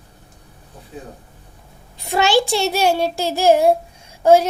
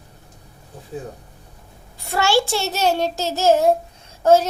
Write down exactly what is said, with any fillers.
fry ചെയ്ത് കഴിഞ്ഞിട്ട് ഇത് ഒരു